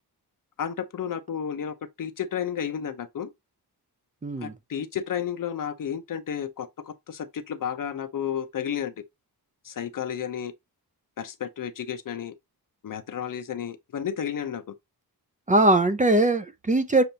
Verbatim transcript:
అంటప్పుడు నాకు నేనొక teacher training అయిందండి నాకు. ఆ హ్మ్. టీచర్ ట్రైనింగ్‌లో నాకు ఏంటంటే కొత్త కొత్త సబ్జెక్ట్‌లు బాగా నాకు తగిలినియండి. సైకాలజీ అని, పర్స్పెక్టివ్ ఎడ్యుకేషన్ అని, మెథడాలజీస్ అని ఇవన్నీ తగిలినియండి నాకు. ఆ! అంటే టీచర్